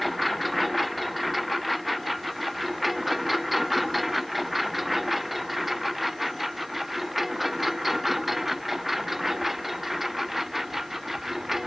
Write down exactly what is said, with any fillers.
(no speech)